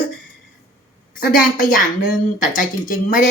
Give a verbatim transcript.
แสดงไปอย่างนึงแต่ใจจริงๆไม่ได้